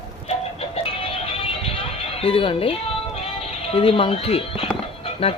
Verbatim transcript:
ఇదిగోండి, ఇది మంకీ. నాకు